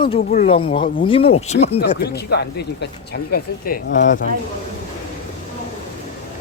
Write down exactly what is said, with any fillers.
줘보려면 운이면 오십만 그러니까 그렇게가 안 되니까 장기간 쓸 때. 아, 장.